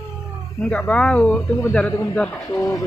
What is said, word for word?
Enggak bau. Tunggu bentar, tunggu bentar. Tuh.